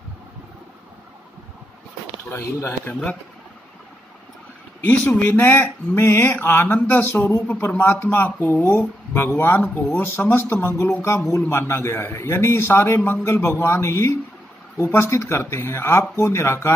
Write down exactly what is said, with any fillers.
थोड़ा हिल रहा है कैमरा। इस विनय में आनंद स्वरूप परमात्मा को, भगवान को समस्त मंगलों का मूल माना गया है, यानी सारे मंगल भगवान ही उपस्थित करते हैं। आपको निराकार